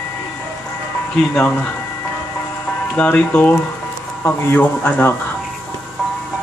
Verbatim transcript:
Ginang, narito ang iyong anak.